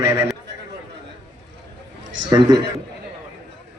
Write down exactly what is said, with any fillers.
spend